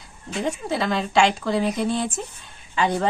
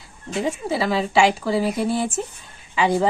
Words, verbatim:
দেখেছেন তো, এরকম একটু টাইট করে মেখে নিয়েছি। আর এবার